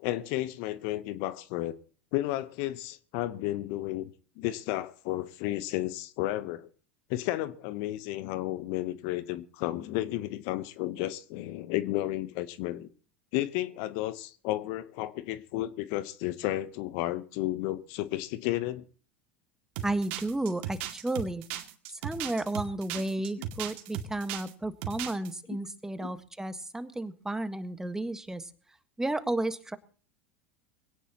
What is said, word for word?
and change my twenty bucks for it. Meanwhile, kids have been doing this stuff for free since forever. It's kind of amazing how many creative comes creativity comes from just ignoring judgment. Do you think adults overcomplicate food because they're trying too hard to look sophisticated? I do, actually. Somewhere along the way, food became a performance instead of just something fun and delicious. We are always trying